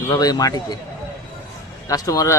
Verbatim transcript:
এভাবে মাটিতে কাস্টমাররা